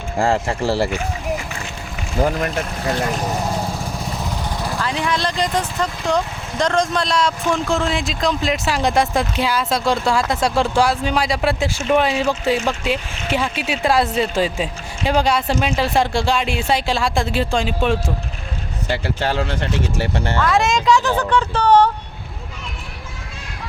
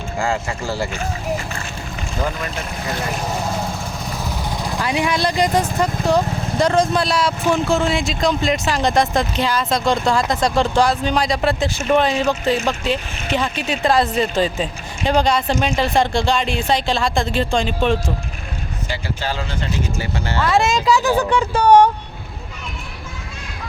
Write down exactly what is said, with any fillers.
हा टाकलं लगेच दोन मिनिटात आणि हा लगेचच थकतो. दररोज मला फोन करून ह्याची कंप्लेंट सांगत असतात की हा असा करतो हा तसा करतो. आज मी माझ्या प्रत्यक्ष डोळ्यांनी बघतोय बघते की हा किती त्रास देतोय ते. हे बघा असं मेंटल सारखं गाडी सायकल हातात घेतो आणि पळतो. सायकल चालवण्यासाठी घेतलंय पण अरे का तसं करतो.